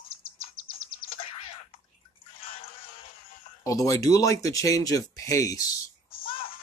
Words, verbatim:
Although I do like the change of pace.